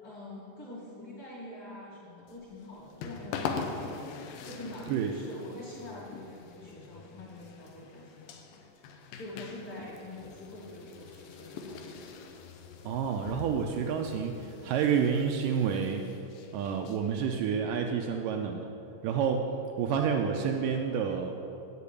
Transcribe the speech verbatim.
嗯，各种福利待遇啊什么的都挺好的，对。我在西班牙读的这个学校，从来没有遇到过这种情况，所以我到现在没有机会可以。哦，然后我学钢琴还有一个原因是因为，呃，我们是学 I T 相关的嘛，然后我发现我身边的